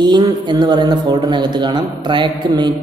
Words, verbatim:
keying എന്ന് പറയുന്ന ഫോൾഡറിനകത്ത് കാണാം ട്രാക്ക് മേറ്റ്